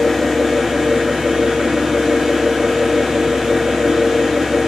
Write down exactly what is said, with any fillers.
(no speech)